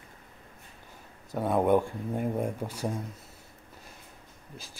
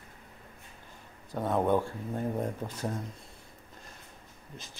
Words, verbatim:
I don't know how welcoming they were, but um, just